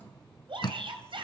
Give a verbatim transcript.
(no speech)